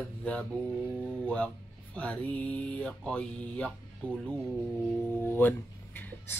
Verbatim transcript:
كذبوا وفريقا يقتلون.